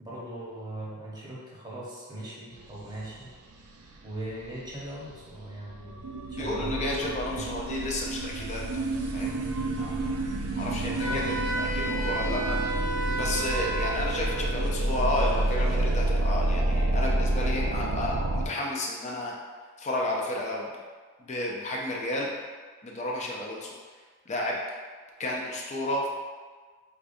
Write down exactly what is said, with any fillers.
برضه أنشيلوتي خلاص مشي أو ماشي، وجاي تشابي ألونسو يعني تشابي بيقولوا إن جاي ألونسو. تشابي الونسو، دي لسه مش تاكيدات، فاهم؟ ما اعرفش هي اتاكدت اتاكد الموضوع ولا لا. بس يعني انا شايف تشابي الونسو هو اه لو ريال مدريد هتبقى، يعني انا بالنسبه لي هبقى متحمس ان انا اتفرج على فرقه ب- بحجم الريال بيدربها شابي الونسو. لاعب كان اسطوره